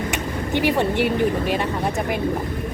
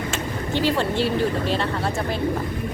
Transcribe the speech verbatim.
ที่พี่ฝนยืนอยู่ตรงนี้นะคะก็จะเป็นแบบ